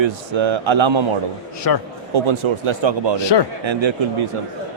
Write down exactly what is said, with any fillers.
is uh, Alama model. Sure. Open source. Let's talk about it. Sure. And there could be some